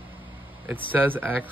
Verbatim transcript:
It says X